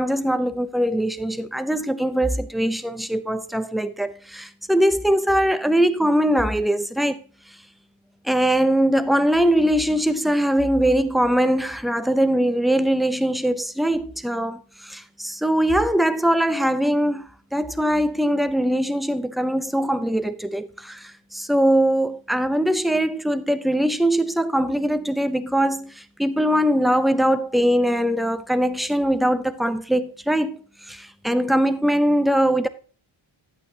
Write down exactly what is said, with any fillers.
I'm just not looking for a relationship. I'm just looking for a situationship or stuff like that. So these things are very common nowadays, right? And online relationships are having very common rather than re- real relationships, right? Uh, so yeah, that's all are having. That's why I think that relationship becoming so complicated today. So I want to share a truth that relationships are complicated today because people want love without pain and uh, connection without the conflict, right? And commitment uh, without